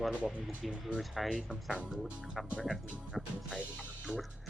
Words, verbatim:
ตัวระบบจริงๆคือใช้คำสั่ง root นะครับโดยแอดมินครับใช้ root